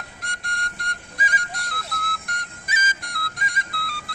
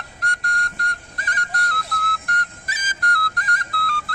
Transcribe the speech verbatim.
(no speech)